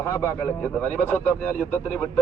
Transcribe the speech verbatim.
സഹാബാക്കളെ ഗനിമത്ത് സ്വത്തറിഞ്ഞാൽ യുദ്ധത്തിന് വിട്ട്